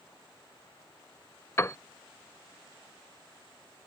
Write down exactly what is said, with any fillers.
(no speech)